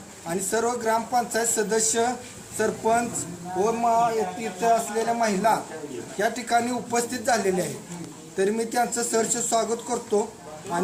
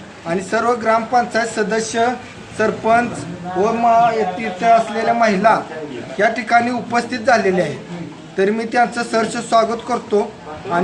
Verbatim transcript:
आणि सर्व ग्रामपंचायत सदस्य, सरपंच व तिथे असलेल्या महिला या ठिकाणी उपस्थित झालेल्या आहेत. तर मी त्यांचं सहर्ष स्वागत करतो.